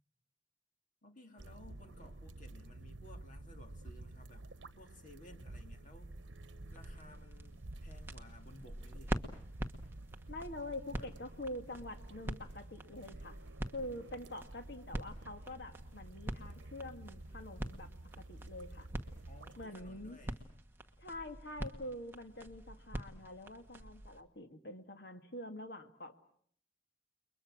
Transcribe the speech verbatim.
อ๋อพี่ครับแล้วบนเกาะภูเก็ตเนี่ยมันมีพวกร้านสะดวกซื้อไหมครับแบบพวกเซเว่นอะไรเงี้ยแล้วราคามันแพงกว่าบนบกไหมพี่ไม่เลยภูเก็ตก็คือจังหวัดหนึ่งปกติเลยค่ะคือเป็นเกาะก็จริงแต่ว่าเขาก็แบบเหมือนมีทางเชื่อมถนนแบบปกติเลยค่ะอ๋อเหมือนถนนด้วยใช่ใช่คือมันจะมีสะพานค่ะแล้วว่าสะพานสารสินเป็นสะพานเชื่อมระหว่างเกาะ